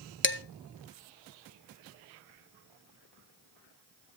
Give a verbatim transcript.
(no speech)